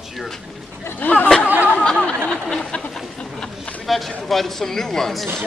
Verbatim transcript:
Cheers. We've actually provided some new ones.